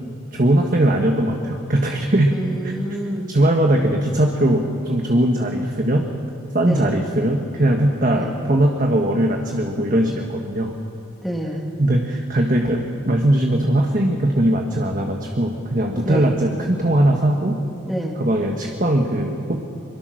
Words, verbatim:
좋은 학생은 아니었던 것 같아요. 그러니까 되게 음. 주말마다 그냥 기차표 좀 좋은 자리 있으면, 싼 네. 자리 있으면 그냥 됐다 떠났다가 월요일 아침에 오고 이런 식이었거든요. 네. 근데 갈 때 그 말씀 주신 것처럼 학생이니까 돈이 많진 않아가지고 그냥 네. 누텔라잼 큰 통 하나 사고 네. 가방에 식빵 그